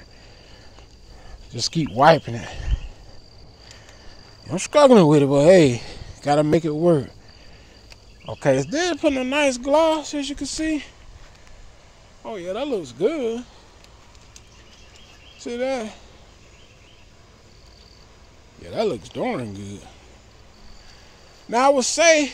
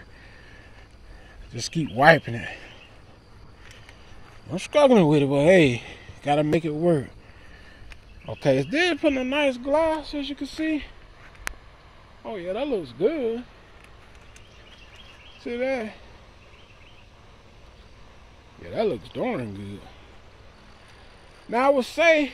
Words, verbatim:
Just keep wiping it. I'm struggling with it, but hey, gotta make it work. Okay, it's there putting a nice gloss, as you can see. Oh yeah, that looks good. See that? Yeah, that looks darn good. Now I would say